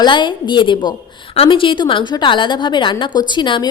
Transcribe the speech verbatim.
কড়াইয়ে দিয়ে দেব। আমি যেহেতু মাংসটা আলাদাভাবে রান্না করছি না, আমি